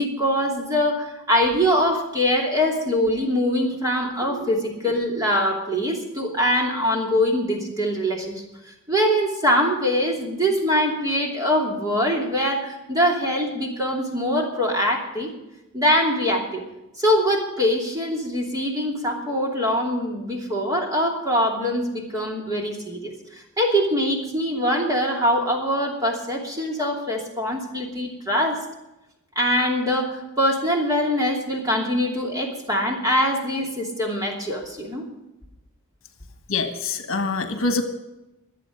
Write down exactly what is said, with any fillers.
because the idea of care is slowly moving from a physical uh, place to an ongoing digital relationship, where in some ways this might create a world where the health becomes more proactive than reactive, so with patients receiving support long before our problems become very serious. Like, it makes me wonder how our perceptions of responsibility, trust, and the personal wellness will continue to expand as the system matures, you know. Yes, uh, it was a